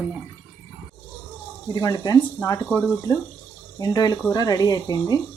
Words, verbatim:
ఇదిగోండి ఫ్రెండ్స్, నాటుకోడి గుడ్లు ఎండు రొయ్యల కూర రెడీ అయిపోయింది.